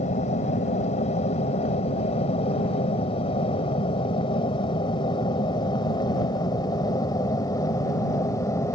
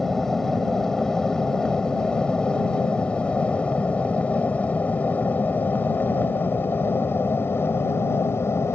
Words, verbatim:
(no speech)